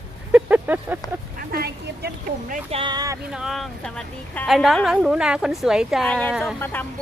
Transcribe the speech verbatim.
มาถ่ายคลิปจนกลุ่มเลยจ้าพี่น้องสวัสดีค่ะไอ้น้องน้องหนูนาคนสวยจ้าส้มมาทำ